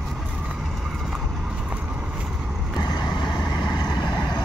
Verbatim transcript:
(no speech)